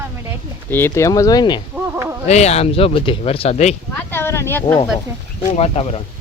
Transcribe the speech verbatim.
એ તો એમ જ હોય ને. એ આમ જો બધે વરસાદ વાતાવરણ એક નંબર છે. ઓ વાતાવરણ